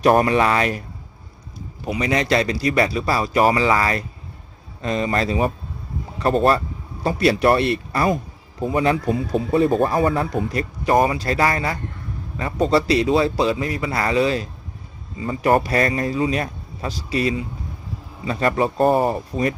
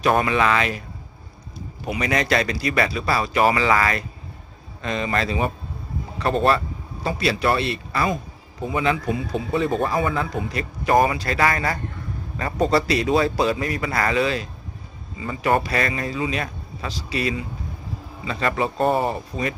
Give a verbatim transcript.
จอมันลายผมไม่แน่ใจเป็นที่แบตหรือเปล่าจอมันลายเออหมายถึงว่าเขาบอกว่าต้องเปลี่ยนจออีกเอ้าผมวันนั้นผมผมก็เลยบอกว่าเอ้าวันนั้นผมเทคจอมันใช้ได้นะนะครับปกติด้วยเปิดไม่มีปัญหาเลยมันจอแพงไงรุ่นเนี้ยทัชสกรีนนะครับแล้วก็ Full เอช